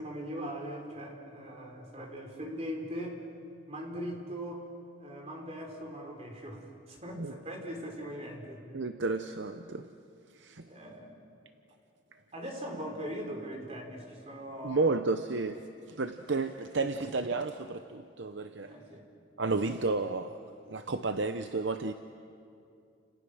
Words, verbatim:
medievale, cioè eh, sarebbe il fendente, man dritto, eh, man verso, man rovescio. Sono esattamente gli stessi movimenti. Interessante. Eh, adesso è un buon periodo per il tennis. Ci sono... Molto, sì. Per te tennis italiano soprattutto, perché eh, sì. hanno vinto la Coppa Davis due volte di